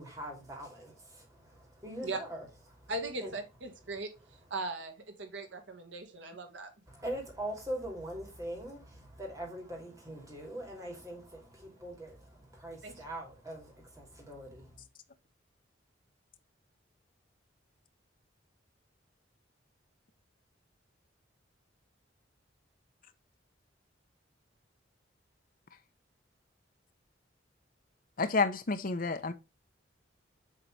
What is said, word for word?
have balance. Yeah, I think it's a, it's great. Uh, it's a great recommendation. I love that. And it's also the one thing that everybody can do, and I think that people get priced out of accessibility. Okay, I'm just making the... I'm